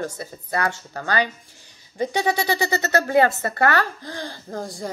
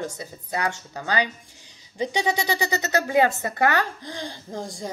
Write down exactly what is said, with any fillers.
אוספת שיער, שותה מים, וטה-טה-טה-טה-טה-טה בלי הפסקה, נוזל.